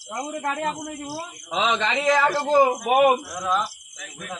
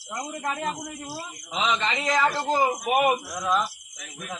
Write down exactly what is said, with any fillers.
गाड़ी आगो नहीं हो हां गाड़ी है आगो को बहुत